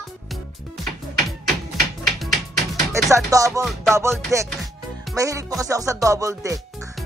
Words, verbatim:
It's a double, double dick. Mahilig po kasi ako sa double dick.